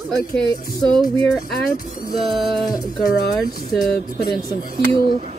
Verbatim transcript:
Okay, so we're at the garage to put in some fuel.